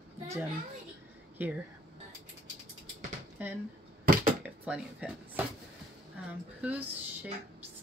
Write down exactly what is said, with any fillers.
gem here. And we have plenty of pins. Um, whose shapes